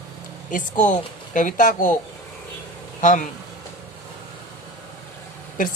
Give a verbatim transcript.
इसको कविता को हम